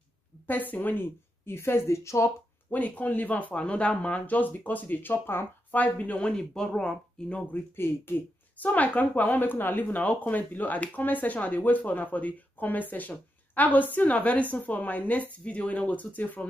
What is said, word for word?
person when he he first dey chop, when he can't leave am for another man just because he dey chop am five million when he borrow am, he no gree pay again. So my people, I want make una leave una all comment below at the comment section. I dey wait for una for the comment section. I go see you now very soon for my next video. We no go to take from